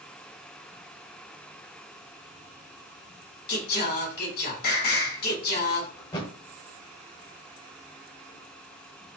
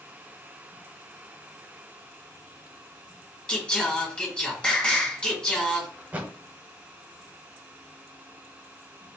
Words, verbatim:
Good job, good job, good job.